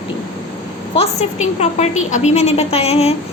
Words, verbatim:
first shifting property अभी मैंने बताया है